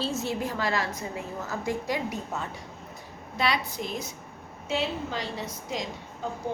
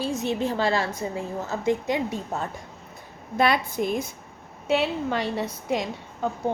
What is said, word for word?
Means ये भी हमारा आंसर नहीं हुआ। अब देखते हैं D part. That says ten minus ten upon